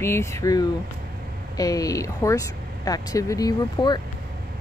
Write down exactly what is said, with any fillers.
be through a horse activity report